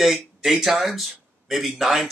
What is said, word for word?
day, daytimes, maybe nine